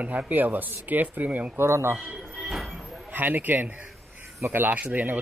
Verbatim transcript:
And happy hours, K F Premium, Corona, Heineken. But last day I